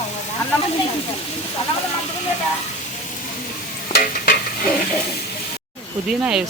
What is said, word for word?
పుదీనా వేసి